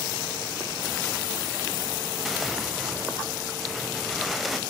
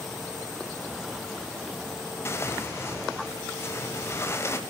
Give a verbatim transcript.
(no speech)